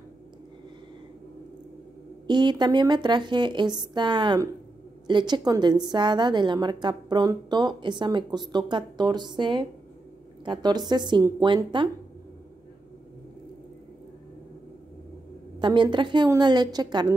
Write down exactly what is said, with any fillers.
Y también me traje esta leche condensada de la marca Pronto. Esa me costó catorce cincuenta. También traje una leche carnera